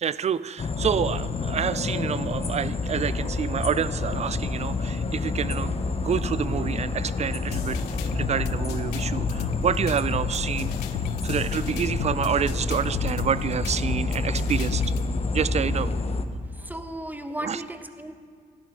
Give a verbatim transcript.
Yeah, true. So uh, I have seen, you know, m- I, as I can see, my audience are asking, you know, if you can, you know, go through the movie and explain a little bit regarding the movie, which you, what you have, you know, seen, so that it will be easy for my audience to understand what you have seen and experienced. Just, uh, you know, So you want me to explain?